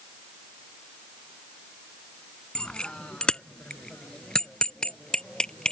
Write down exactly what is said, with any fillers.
(no speech)